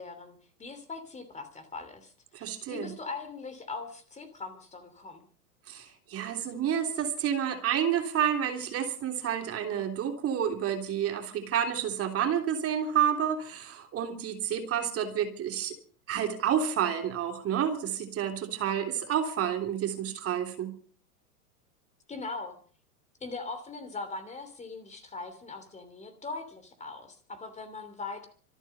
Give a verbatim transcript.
wären, wie es bei Zebras der Fall ist. Wie Verstehe. bist du eigentlich auf Zebramuster gekommen? Ja, also mir ist das Thema eingefallen, weil ich letztens halt eine Doku über die afrikanische Savanne gesehen habe und die Zebras dort wirklich halt auffallen auch, ne? Das sieht ja total, ist auffallend mit diesem Streifen. Genau. In der offenen Savanne sehen die Streifen aus der Nähe deutlich aus, aber wenn man weit